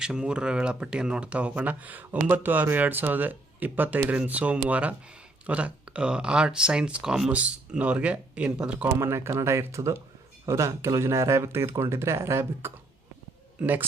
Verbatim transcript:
ಪರೀಕ್ಷೆ ಮೂರರ ವೇಳಾಪಟ್ಟಿಯನ್ನು ನೋಡ್ತಾ ಹೋಗೋಣ. ಒಂಬತ್ತು ಆರು ಎರಡು ಸಾವಿರದ ಇಪ್ಪತ್ತೈದರಿಂದ ಸೋಮವಾರ ಹೌದಾ ಆರ್ಟ್ ಸೈನ್ಸ್ ಕಾಮರ್ಸ್ನವ್ರಿಗೆ ಏನಪ್ಪ ಅಂದ್ರೆ ಕಾಮನ್ ಆಗಿ ಕನ್ನಡ ಇರ್ತದೋ ಹೌದಾ. ಕೆಲವು ಜನ ಅರಾಬಿಕ್ ತೆಗೆದುಕೊಂಡಿದ್ರೆ ಅರಾಬಿಕ್, ನೆಕ್ಸ್ಟ್